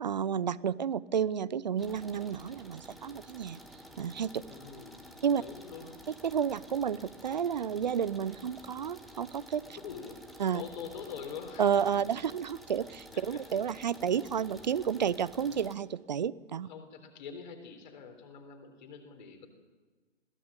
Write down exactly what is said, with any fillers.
ờ, mình đặt được cái mục tiêu nha, ví dụ như năm năm nữa là mình sẽ có một cái nhà à, hai chục. Nhưng mà cái cái thu nhập của mình thực tế là gia đình mình không có không có cái khách à, Tốt tốt tốt rồi, đúng không? ờ, ờ, đó, đó, đó, kiểu kiểu kiểu là hai tỷ thôi mà kiếm cũng trầy trật, huống chi là hai chục tỷ đó. Không, thật ra kiếm như hai tỷ chắc là trong năm năm vẫn kiếm được, nhưng mà để